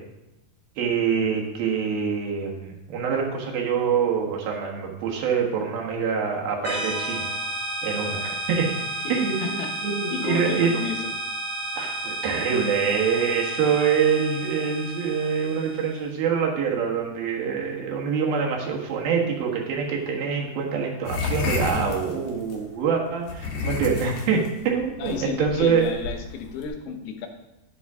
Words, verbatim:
eh, que una de las cosas que yo, o sea, me, me puse por una amiga a aprender chino en una. ¿Y Y, cómo te fue con y- eso? Terrible, eso es, es, eh, una diferencia del cielo a la tierra, donde eh, un idioma demasiado fonético que tiene que tener en cuenta la entonación de la u, u, a, ¿me entiendes? No, y siento que la, Entonces, la escritura es complicada.